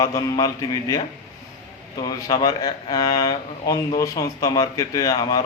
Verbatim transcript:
সাধন multimedia. তো সবার অন্ধ সংস্থা মার্কেটে আমার